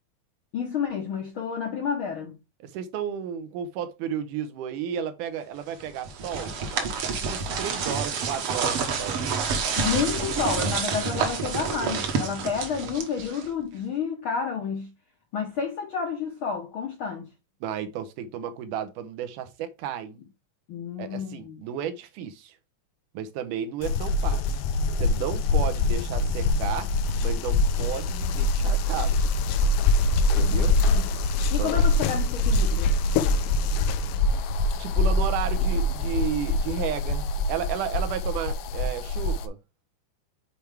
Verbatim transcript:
Isso mesmo, eu estou na primavera. Vocês estão com fotoperiodismo aí, ela pega, ela vai pegar sol? Umas três horas, quatro horas de sol. Muito sol, na verdade ela vai pegar mais. Ela pega ali um período de, cara, uns umas seis, sete horas de sol, constante. Ah, então você tem que tomar cuidado para não deixar secar, hein? É, assim, Hum, não é difícil, mas também não é tão fácil. Você não pode deixar secar, mas não pode viver encharcado, entendeu? entendi. E como é que eu chegar nesse equilíbrio? Tipo, lá no horário de, de, de rega. Ela, ela, ela vai tomar é, chuva?